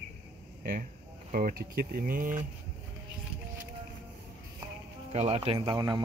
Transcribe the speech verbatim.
ya. Bawa dikit ini, kalau ada yang tahu nama